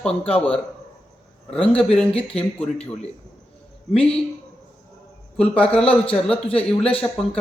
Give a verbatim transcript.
पंखावर रंगबिरंगी थेंब कोणी ठेवले. मी फुलपाखराला विचारलं, तुझ्या इवल्याशा पंखा